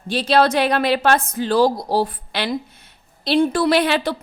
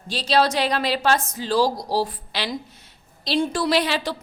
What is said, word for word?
ये क्या हो जाएगा मेरे पास log ऑफ n, इनटू में है तो